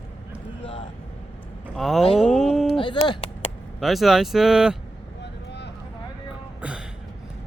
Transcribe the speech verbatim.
아우 나이스 나이스 나이스.